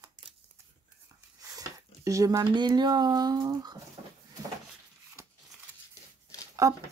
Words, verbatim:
Je m'améliore. Hop,